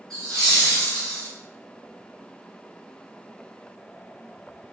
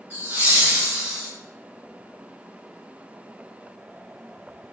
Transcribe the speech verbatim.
(no speech)